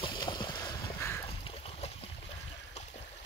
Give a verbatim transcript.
(no speech)